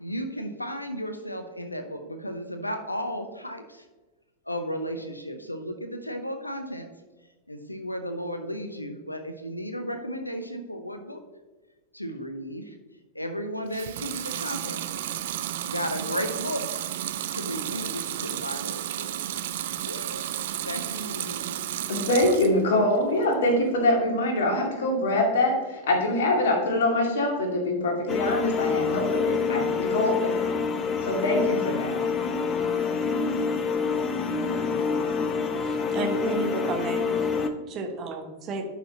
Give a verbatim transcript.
you can find yourself in that book because it's about all types of relationships. So look at the table of contents and see where the Lord leads you. But if you need a recommendation for what book to read, everyone that teaches the content got a great book to read. Thank you, Nicole. Yeah, thank you for that reminder. I'll have to go grab that. I do have it. I put it on my shelf, and to be perfectly honest, I have no, I have to go over it. So thank you for that. And we need to come back to um, say